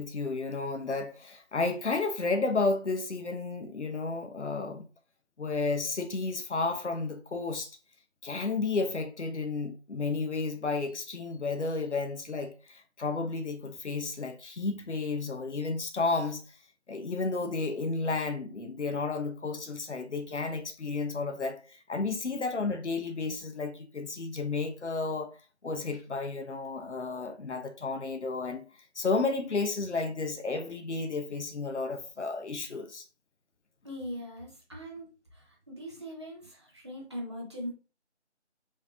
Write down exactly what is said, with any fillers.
with you, you know, that I kind of read about this even, you know, uh, where cities far from the coast can be affected in many ways by extreme weather events, like probably they could face like heat waves or even storms. Uh, even though they're inland, they're not on the coastal side, they can experience all of that. And we see that on a daily basis. Like you can see Jamaica was hit by, you know, uh, another tornado, and so many places like this every day they're facing a lot of uh, issues. Yes, and these events rain emergency